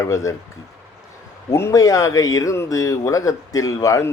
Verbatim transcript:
வாழ்வதற்கு, உண்மையாக இருந்து உலகத்தில் வாழ்ந்து